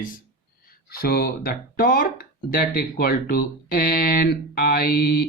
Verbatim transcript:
So the torque that equal to N I